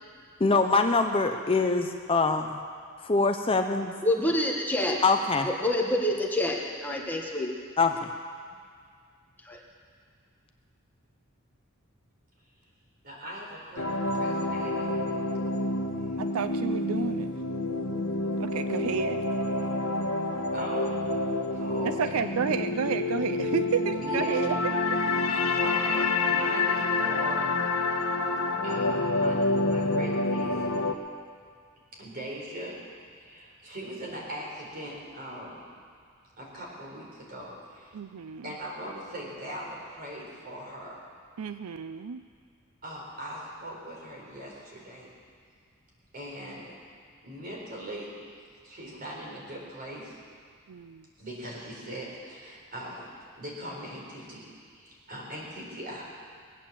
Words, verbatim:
No, my number is uh four seven. We'll put it in the chat. Okay. Go ahead and put it in the chat. All right, thanks, sweetie. Okay. I thought you were doing it. Okay, go ahead. Oh. That's okay. Go ahead. Go ahead. Go ahead. Go ahead. Deja. She was in an accident um, a couple of weeks ago, mm-hmm. and I want to say Val prayed for her. Mm-hmm. Uh, I spoke with her yesterday, and mentally, she's not in a good place mm. because she said uh, they call me A T T, uh, A T T I.